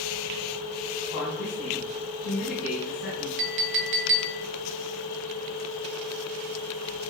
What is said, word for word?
Response received. Communicate the sentence.